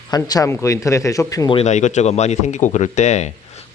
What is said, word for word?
한참 그 인터넷에 쇼핑몰이나 이것저것 많이 생기고 그럴 때